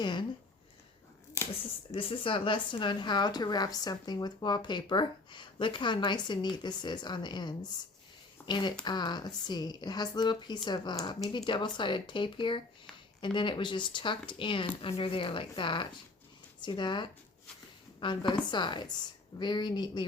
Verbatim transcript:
in. This is, this is a lesson on how to wrap something with wallpaper. Look how nice and neat this is on the ends. And it, uh, let's see, it has a little piece of uh, maybe double-sided tape here. And then it was just tucked in under there like that. See that? On both sides. Very neatly